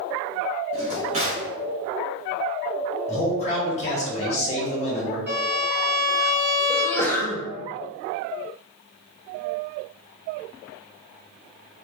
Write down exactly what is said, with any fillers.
The whole crowd of castaways save the women.